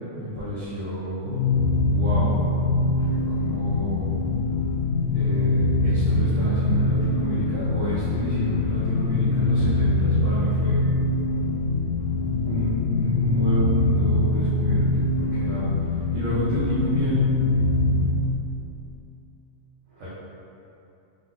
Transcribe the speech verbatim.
Me pareció wow, como eh, esto lo están haciendo en Latinoamérica o esto lo hicieron en Latinoamérica en los setentas. Para mí fue un, un- un nuevo mundo descubierto, porque era, y luego entendí muy bien